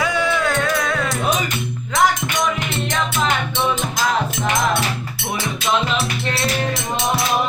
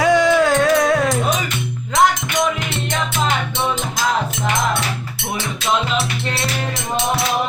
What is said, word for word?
রাগ করিয়া পাগল হাসান ফুল কলঙ্কের